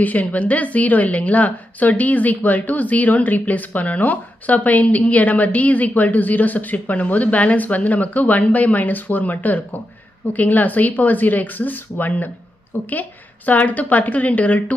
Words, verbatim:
coefficient வந்து zero இல்லைங்களா so d is equal to zero ன்னு replace பண்ணனும் so அப்ப இங்க நம்ம d is equal to zero substitute பண்ணும்போது balance வந்து நமக்கு one by minus four மட்டும் இருக்கும் ஓகேங்களா so e power zero x is one okay so அடுத்து particular integral two